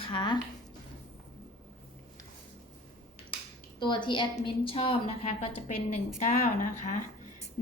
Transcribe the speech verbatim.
คะตัวที่แอดมินชอบนะคะก็จะเป็นหนึ่งเก้านะคะ